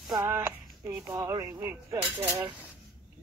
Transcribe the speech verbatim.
Bye, the boring weeks later.